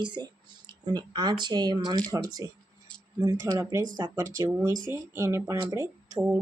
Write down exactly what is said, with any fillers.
છે અને આ છે એ મંથળ છે. મંથળ આપણે સાકર જેવું હોય છે, એને પણ આપણે થોડું